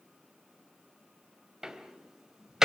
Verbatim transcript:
(no speech)